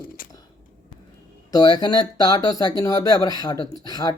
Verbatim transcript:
তো এখানে তাট ও সাকিন হবে, আবার হাট হাট